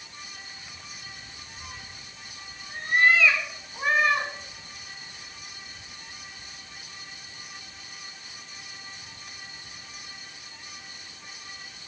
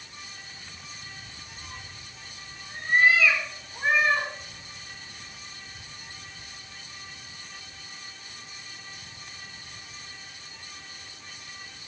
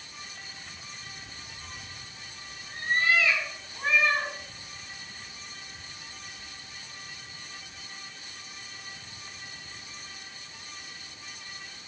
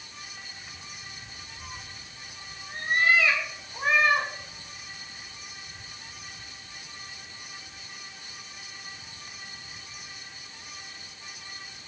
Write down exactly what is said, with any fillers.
(no speech)